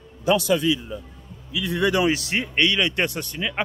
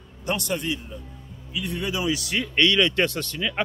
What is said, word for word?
dans sa ville. Il vivait donc ici et il a été assassiné à